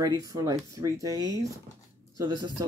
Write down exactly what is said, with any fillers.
Ready for like three days. So this is still